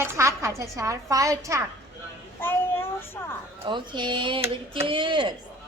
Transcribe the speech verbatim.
ชัดค่ะชัดๆ fire truck fire truck โอเค very good